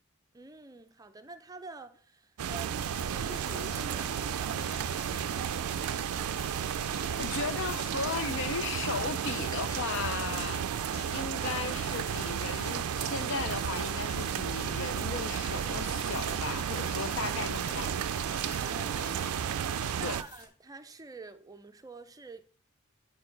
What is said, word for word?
嗯，好的，那它的我觉得和人手比的话，应该是比人现在的话，应该是比人的手小吧，或者说大概是这样。对，它是我们说是